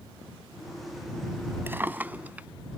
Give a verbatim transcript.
(no speech)